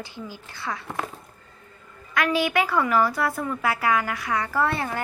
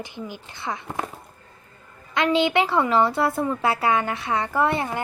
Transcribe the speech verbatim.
ทีนิดค่ะอันนี้เป็นของน้องจังหวัดสมุทรปราการนะคะก็อย่างแรก